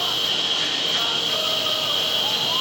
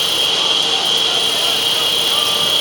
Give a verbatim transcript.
(no speech)